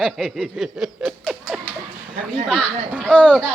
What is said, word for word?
พี่บ้าเออ